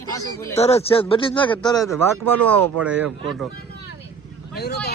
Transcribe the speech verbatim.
તરત છે બની જ નાખે તરત વાંકમાં નો આવવો પડે એમ ખોટો.